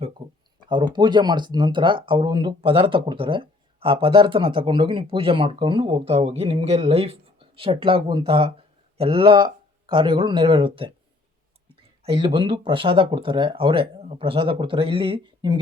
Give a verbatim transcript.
ಬೇಕು. ಅವರು ಪೂಜೆ ಮಾಡಿಸಿದ ನಂತರ ಅವರು ಒಂದು ಪದಾರ್ಥ ಕೊಡ್ತಾರೆ. ಆ ಪದಾರ್ಥನ ತಗೊಂಡೋಗಿ ನೀವು ಪೂಜೆ ಮಾಡ್ಕೊಂಡು ಹೋಗ್ತಾ ಹೋಗಿ ನಿಮಗೆ ಲೈಫ್ ಸೆಟ್ಲಾಗುವಂತಹ ಎಲ್ಲ ಕಾರ್ಯಗಳು ನೆರವೇರುತ್ತೆ. ಇಲ್ಲಿ ಬಂದು ಪ್ರಸಾದ ಕೊಡ್ತಾರೆ, ಅವರೇ ಪ್ರಸಾದ ಕೊಡ್ತಾರೆ. ಇಲ್ಲಿ ನಿಮಗೆ